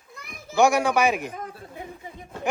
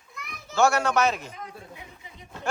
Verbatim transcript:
दोघांना बाहेर घे.